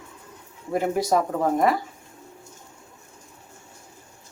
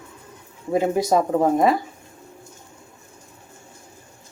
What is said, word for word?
விரும்பி சாப்பிடுவாங்க.